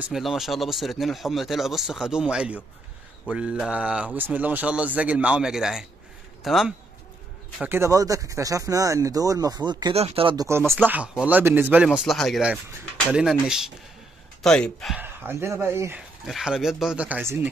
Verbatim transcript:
بسم الله ما شاء الله. بصوا الاثنين الحمر طلعوا، بصوا خدوهم وعليوا، وبسم الله ما شاء الله الزاجل معاهم يا جدعان. تمام. فكده برضك اكتشفنا ان دول المفروض كده ثلاث دكور. مصلحه والله بالنسبه لي، مصلحه يا جدعان. خلينا ننش. طيب عندنا بقى ايه الحلبيات برضك عايزين